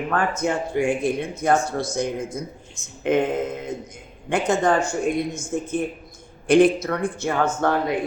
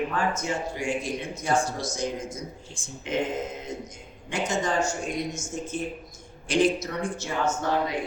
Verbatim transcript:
Var tiyatroya gelin, tiyatro kesinlikle seyredin. Kesinlikle. Ee, ne kadar şu elinizdeki elektronik cihazlarla